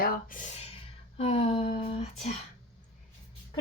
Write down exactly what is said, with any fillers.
아, 자.